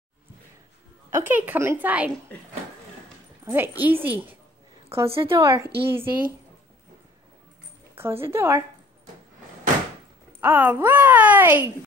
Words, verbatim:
Okay, come inside. Okay, easy. Close the door. Easy. Close the door. All right.